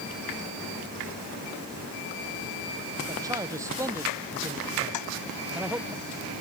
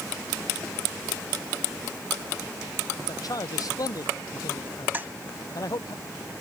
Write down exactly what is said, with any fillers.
That child is splendid, and I hope